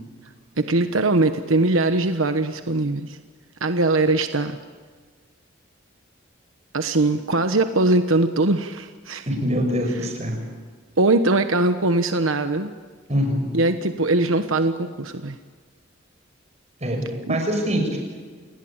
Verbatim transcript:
É que literalmente tem milhares de vagas disponíveis. A galera está, assim, quase aposentando todo mundo. Meu Deus do céu. Ou então é cargo comissionado. Uhum. E aí, tipo, eles não fazem concurso, velho. É, mas assim,